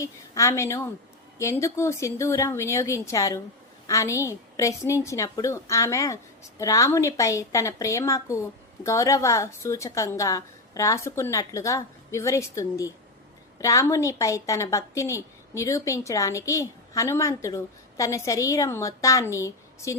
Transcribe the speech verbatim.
ఆమెను ఎందుకు సింధూరం వినియోగించారు అని ప్రశ్నించినప్పుడు ఆమె రామునిపై తన ప్రేమకు గౌరవ సూచకంగా రాసుకున్నట్లుగా వివరిస్తుంది. రామునిపై తన భక్తిని నిరూపించడానికి హనుమంతుడు తన శరీరం మొత్తాన్ని